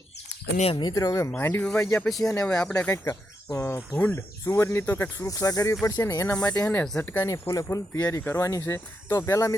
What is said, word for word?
અને મિત્રો હવે માંડવી વાગ્યા પછી છે ને હવે આપણે કંઈક ભૂંડ સુવરની તો કંઈક સુરક્ષા કરવી પડશે ને, એના માટે છે ને ઝટકાની ફૂલે ફૂલ તૈયારી કરવાની છે. તો પહેલાં